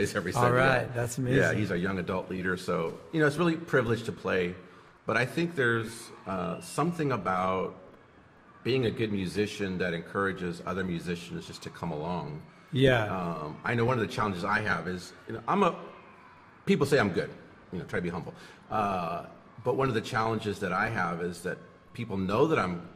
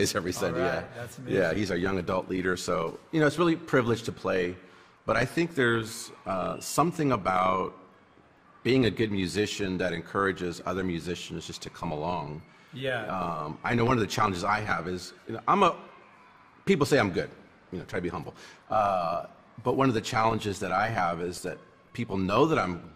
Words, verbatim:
every Sunday. All right, that's amazing. Yeah, he's our young adult leader. So, you know, it's really a privilege to play. But I think there's uh, something about being a good musician that encourages other musicians just to come along. Yeah. Um, I know one of the challenges I have is, you know, I'm a, people say I'm good, you know, try to be humble. Uh, but one of the challenges that I have is that people know that I'm